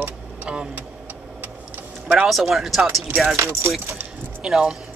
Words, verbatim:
Um, but I also wanted to talk to you guys real quick. You know,